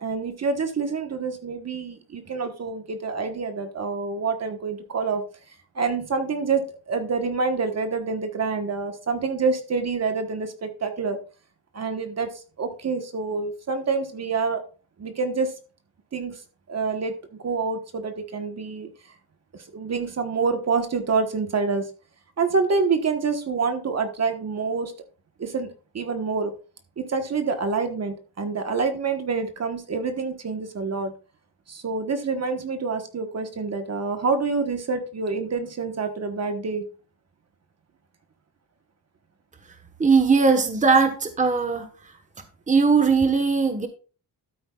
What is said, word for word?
And if you're just listening to this, maybe you can also get an idea that uh, what I'm going to call out. And something just uh, the reminder rather than the grand, uh, something just steady rather than the spectacular. And it, that's okay. So sometimes we are, we can just things uh, let go out so that it can be bring some more positive thoughts inside us. And sometimes we can just want to attract most isn't even more, it's actually the alignment, and the alignment when it comes everything changes a lot. So this reminds me to ask you a question that uh, how do you reset your intentions after a bad day? Yes, that uh, you really